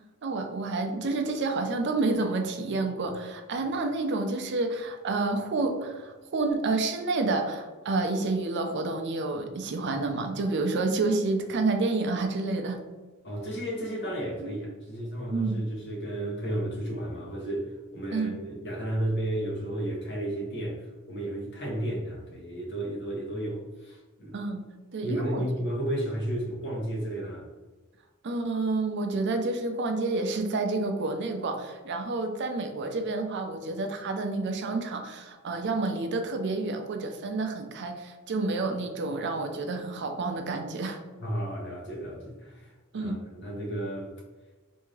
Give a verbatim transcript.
那我我还就是这些好像都没怎么体验过。哎，那那种就是，呃，户户呃，室内的，呃，一些娱乐活动，你有喜欢的吗？就比如说休息看看电影啊之类的。哦，这些这些当然也可以啊，这些通常都是嗯。就是跟朋友们出去玩嘛，或者是我们嗯。亚特兰大这边有时候也开了一些店，我们也会去探店这样，对，也都也都也都有。嗯，嗯，对，因为你们呢？我觉你你们会不会喜欢去什么逛街之类的呢？嗯，我觉得就是逛街也是在这个国内逛，然后在美国这边的话，我觉得它的那个商场，呃，要么离得特别远，或者分得很开，就没有那种让我觉得很好逛的感觉。啊，了解了解。啊，嗯。那这个。